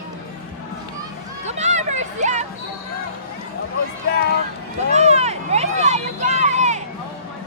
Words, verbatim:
Come on, Marcia! Almost down. Come on, Marcia, you got it!